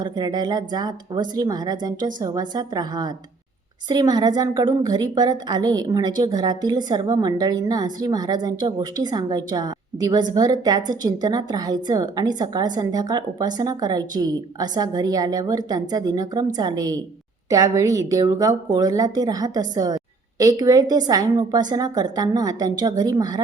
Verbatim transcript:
वरखेरड्याला जात व श्री महाराजांच्या सहवासात राहत. श्री महाराजांकडून घरी परत आले म्हणजे घरातील सर्व मंडळींना श्री महाराजांच्या गोष्टी सांगायच्या. दिवसभर त्याच चिंतनात राहायचं आणि सकाळ संध्याकाळ उपासना करायची. असा घरी आल्यावर त्यांचा दिनक्रम चाले. त्यावेळी देऊळगाव कोळला ते राहत असत. एक वेळ ते सायं उपासना करताना त्यांच्या घरी महाराज